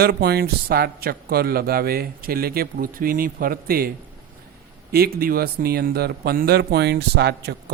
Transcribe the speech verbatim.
પંદર પોઈન્ટ સાત ચક્કર લગાવે છે, એટલે કે પૃથ્વીની ફરતે એક દિવસની અંદર પંદર પોઈન્ટ સાત ચક્કર